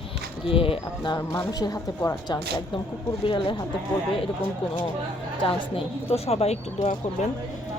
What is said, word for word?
গিয়ে আপনার মানুষের হাতে পড়ার চান্স, একদম কুকুর বিড়ালের হাতে পড়বে এরকম কোনো চান্স নেই। তো সবাই একটু দোয়া করবেন